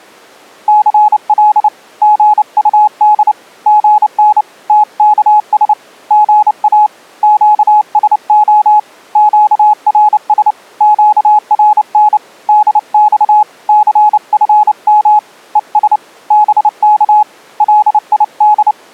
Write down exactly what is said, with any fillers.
(no speech)